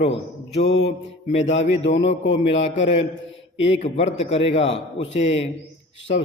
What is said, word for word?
जो मेधावी दोनों को मिलाकर एक व्रत करेगा उसे सब